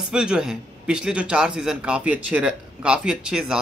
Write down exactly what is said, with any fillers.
हंसफिल जो है पिछले जो चार सीजन काफी अच्छे काफी अच्छे